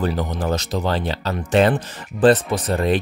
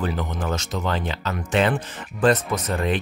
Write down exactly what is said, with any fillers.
налаштування антен безпосередньо